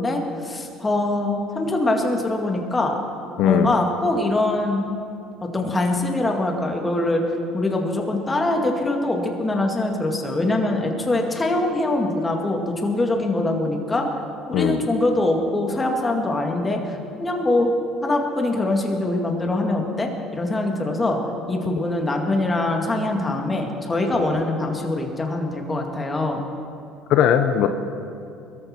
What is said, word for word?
네, 어, 삼촌 말씀을 들어보니까 음, 뭔가 꼭 이런 어떤 관습이라고 할까요? 이거를 우리가 무조건 따라야 될 필요도 없겠구나라는 생각이 들었어요. 왜냐하면 애초에 차용해온 문화고 또 종교적인 거다 보니까 우리는 음, 종교도 없고 서양 사람도 아닌데 그냥 뭐 하나뿐인 결혼식인데 우리 맘대로 하면 어때? 이런 생각이 들어서 이 부분은 남편이랑 상의한 다음에 저희가 원하는 방식으로 입장하면 될 것 같아요. 그래. 뭐